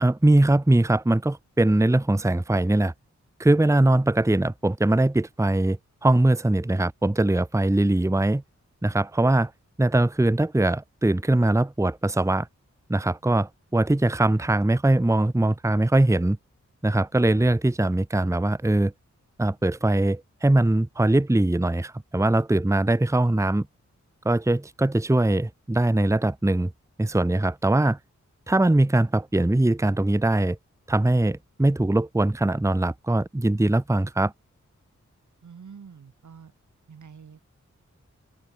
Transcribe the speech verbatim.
เอ่อ มีครับ มีครับ มันก็เป็นในเรื่องของแสงไฟนี่แหละ คือเวลานอนปกติน่ะ ผมจะไม่ได้ปิดไฟห้องมืดสนิทเลยครับ ผมจะเหลือไฟหรี่ ๆ ไว้นะครับ เพราะว่าในตอนกลางคืนถ้าเผื่อตื่นขึ้นมาแล้วปวดปัสสาวะนะครับ ก็กลัวที่จะคลำทางไม่ค่อย มอง มองทางไม่ค่อยเห็นนะครับ ก็เลยเลือกที่จะมีการแบบว่า เออ อ่า เปิดไฟให้มันพอริบหรี่หน่อยครับ แต่ว่าเราตื่นมาได้ไปเข้าห้องน้ำ ก็จะ ก็จะช่วยได้ในระดับหนึ่งในส่วนนี้ครับ แต่ว่าถ้ามันมีการปรับเปลี่ยนวิธีการตรงนี้ได้ ทำให้ไม่ถูกรบกวนขณะนอนหลับ ก็ยินดีรับฟังครับ อืม ก็ยังไง